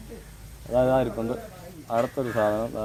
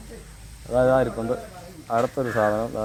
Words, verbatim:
അതായത് ഇരിപ്പുണ്ട് അടുത്തൊരു സാധനം